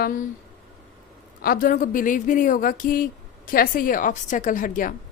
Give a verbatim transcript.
um, आप दोनों को बिलीव भी नहीं होगा कि कैसे ये ऑब्स्टेकल हट गया।